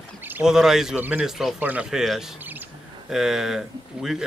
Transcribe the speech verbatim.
authorize your Minister of Foreign Affairs, uh, we,